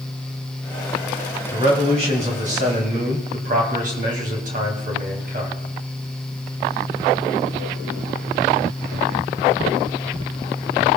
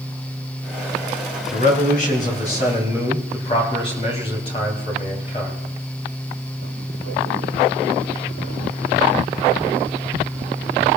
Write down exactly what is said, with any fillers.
The revolutions of the sun and moon, the properest measures of time for mankind.